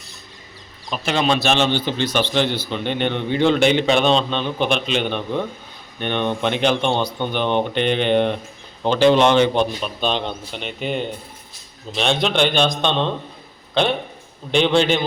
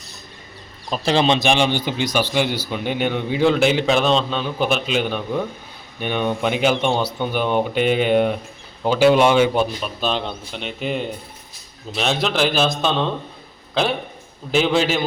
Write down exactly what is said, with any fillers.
కొత్తగా మన ఛానల్ చూస్తే ప్లీజ్ సబ్స్క్రైబ్ చేసుకోండి. నేను వీడియోలు డైలీ పెడదాం అంటున్నాను, కుదరట్లేదు నాకు. నేను పనికి వెళ్తాం వస్తాం, ఒకటే ఒకటే వ్లాగ్ అయిపోతుంది పద్దాగా. అందుకని అయితే మ్యాక్సిమం ట్రై చేస్తాను, కానీ డే బై డే